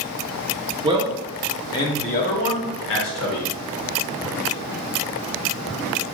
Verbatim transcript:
Well, and the other one, asked Tubby.